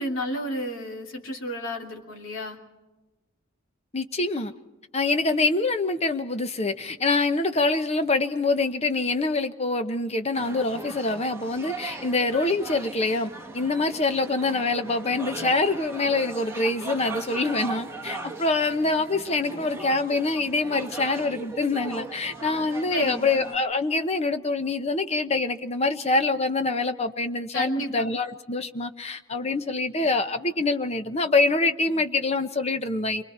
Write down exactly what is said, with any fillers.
நல்ல ஒரு சுற்றுச்சூழலா இருந்திருக்கும் இல்லையா? நிச்சயமா. அ எனக்கு அந்த என்விரான்மென்ட்டே ரொம்ப புதுசு. நான் என்னோட காலேஜ்லலாம் படிக்கும்போது என்கிட்ட "நீ என்ன வேலைக்கு போவ?" அப்படின்னு கேட்டா, நான் வந்து ஒரு ஆஃபீசர் ஆவேன். அப்போ வந்து இந்த ரோலிங் சேர் இருக்கு இல்லையா? இந்த மாரி சேர்ல உட்காந்து தான் நான் வேலை பார்ப்பேன். இந்த சேருக்கு மேல எனக்கு ஒரு கிரேஸு நான் அத சொல்லுவேன் நான். அப்புறம் அந்த ஆஃபீஸ்ல எனக்குன்னு ஒரு கேபினு இதே மாரி சேர் வேற குடுத்துருந்தாங்களா. நான் வந்து அப்படியே அ அங்கேருந்து என்னோட தோழி "நீ இதுதானே கேட்ட? எனக்கு இந்த மாரி சேர்ல உட்காந்து தான் நான் வேலை பார்ப்பேன்ட்டு, இந்த சேர் கண்டிப்பா. குடுத்துட்டாங்களா? உனக்கு சந்தோஷமா?" அப்படின்னு சொல்லிட்டு அப்படியே கிண்டல் பண்ணிட்டு இருந்தேன். அப்ப என்னுடைய டீம்மேட் கிட்டலாம் வந்து சொல்லிட்டு இருந்தேன்.